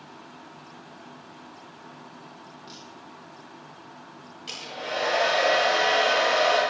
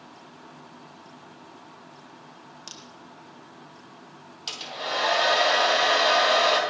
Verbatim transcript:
(no speech)